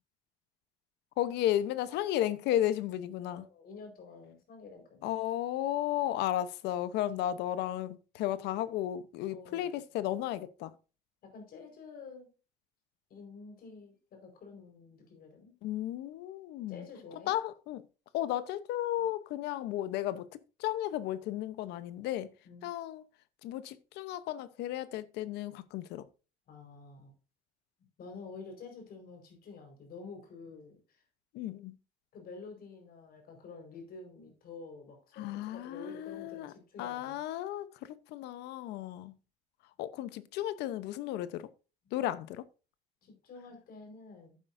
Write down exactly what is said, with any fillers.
거기에 맨날 상위 랭크에 되신 분이구나. 이 년 동안 상위 랭크였어. 어, 알았어. 그럼 나 너랑 대화 다 하고 여기 어, 플레이리스트에 넣어놔야겠다. 약간 재즈, 인디, 약간 그런 느낌이라 해야 되나? 음, 재즈 또 좋아해? 다른, 응. 어, 나 재즈 그냥 뭐 내가 뭐 특정해서 뭘 듣는 건 아닌데, 음. 그냥 뭐 집중하거나 그래야 될 때는 가끔 들어. 아, 나는 오히려 재즈 들으면 집중이 안 돼. 너무 그, 응. 그 멜로디나 약간 그런 리듬이 더 막 솟구쳐가지고 오히려 그런 거 들으면 아, 집중이 안 돼. 아, 그렇구나. 어, 그럼 집중할 때는 무슨 노래 들어? 노래 안 들어? 집중할 때는